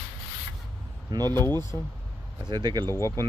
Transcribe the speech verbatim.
No lo uso, así es de que lo voy a poner